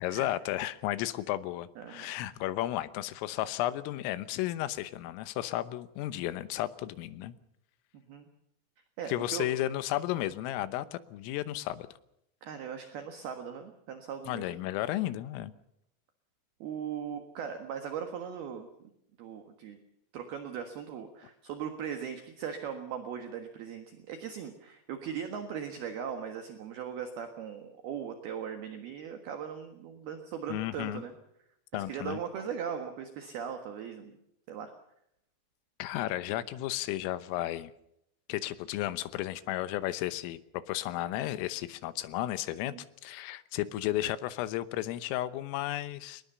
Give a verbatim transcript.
Exato, é uma desculpa boa. Agora vamos lá. Então, se for só sábado e domingo. É, não precisa ir na sexta, não, né? Só sábado, um dia, né? De sábado para domingo, né? Uhum. É, Porque o que vocês é eu. no sábado mesmo, né? A data, o dia é no sábado. Cara, eu acho que cai no sábado, viu? Cai no sábado Olha aí, mesmo. melhor ainda. É. O. Cara, mas agora falando do. De, trocando de assunto sobre o presente, o que que você acha que é uma boa de dar de presente? É que assim, eu queria dar um presente legal, mas assim, como eu já vou gastar com ou hotel ou Airbnb, acaba não, não dando- sobrando tanto, Uhum. né? Mas queria Tanto, dar né? alguma coisa legal, alguma coisa especial, talvez, sei lá. Cara, já que você já vai. Que tipo, digamos, seu presente maior já vai ser se proporcionar, né? Esse final de semana, esse evento. Você podia deixar para fazer o presente algo mais.